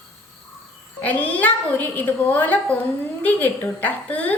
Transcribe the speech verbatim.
എല്ലാം കൂടി ഇതുപോലെ പൊന്തി കിട്ടൂട്ട.